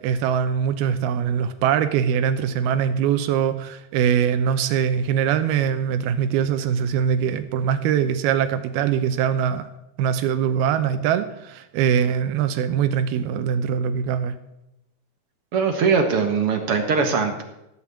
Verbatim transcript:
Estaban, muchos estaban en los parques y era entre semana incluso. Eh, no sé, en general me, me transmitió esa sensación de que por más que, de que sea la capital y que sea una, una ciudad urbana y tal, eh, no sé, muy tranquilo dentro de lo que cabe. Pero fíjate, me está interesante.